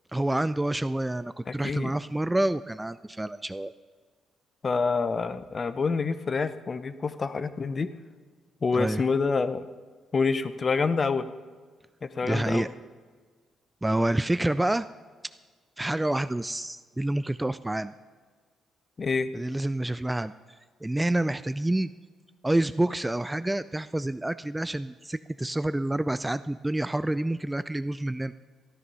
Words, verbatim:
هو عنده اه شوايه، انا كنت رحت معاه في اكيد. مره وكان عنده فعلا شوايه. فأنا بقول نجيب فراخ ونجيب كفتة وحاجات من دي، ايوه واسمه إيه ده، ونشوي، بتبقى جامدة أوي. هي بتبقى دي جامدة حقيقه. أوي. ما هو الفكره بقى في حاجه واحده بس، دي اللي ممكن تقف معانا، دي إيه؟ لازم نشوف لها حل. ان احنا محتاجين ايس بوكس او حاجه تحفظ الاكل ده، عشان سكه السفر الاربع ساعات والدنيا حر دي ممكن الاكل يبوظ مننا.